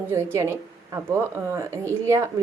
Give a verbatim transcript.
ചോദിക്കുകയാണേ. അപ്പോൾ ഇല്ല